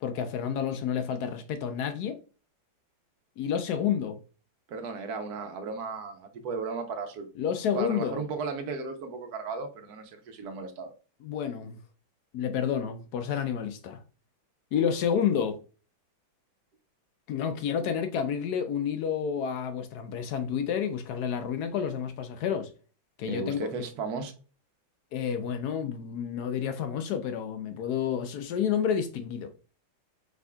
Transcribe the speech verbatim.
porque a Fernando Alonso no le falta respeto a nadie. Y lo segundo... Perdona, era una broma, a tipo de broma para... Lo segundo... Para relajar un poco el ambiente, que todo está un poco cargado. Perdona, Sergio, si lo ha molestado. Bueno, le perdono por ser animalista. Y lo segundo... No quiero tener que abrirle un hilo a vuestra empresa en Twitter y buscarle la ruina con los demás pasajeros. Que eh, yo tengo... ¿Usted es famoso? Eh, bueno, no diría famoso, pero me puedo... Soy un hombre distinguido.